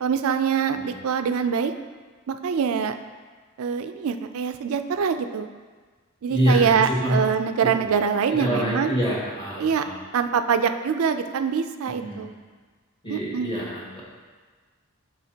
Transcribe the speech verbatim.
Kalau misalnya dikelola dengan baik, maka ya, eee, ini ya Kak, kayak sejahtera gitu. Jadi Iya, kayak, setuju banget eee, itu. negara-negara lain yang Negara lain memang iya, heeh iya, heeh. tanpa pajak juga gitu kan bisa Mhm. itu. I Mhm. iya, te